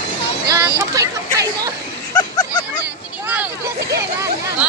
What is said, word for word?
Kapay-kapay mo.